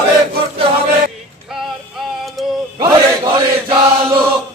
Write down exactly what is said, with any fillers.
করতে হবে। শিক্ষার আলো ঘরে ঘরে জালো।